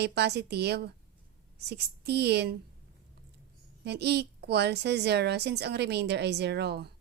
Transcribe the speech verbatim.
positive sixteen then equal sa zero since ang remainder ay zero.